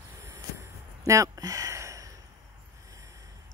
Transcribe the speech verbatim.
Now,